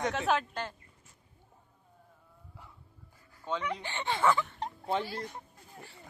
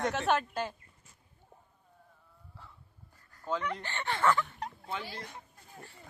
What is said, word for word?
कसं वाटतंय? कॉल मी कॉल मी